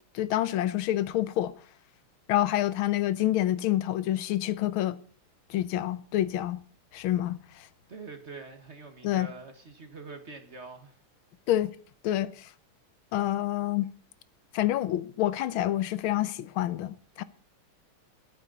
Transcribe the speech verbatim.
对当时来说是一个突破。然后还有他那个经典的镜头，就希区柯克聚焦对焦，是吗？对对对，很有名对的希区柯克变焦。对对，呃，反正我我看起来我是非常喜欢的。他。